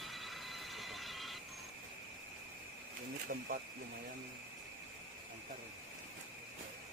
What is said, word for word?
Ini tempat lumayan angker.